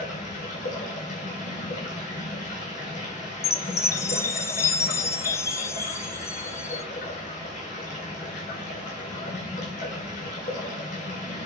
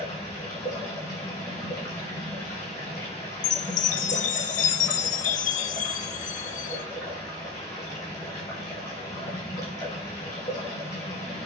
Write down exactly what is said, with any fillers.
(no speech)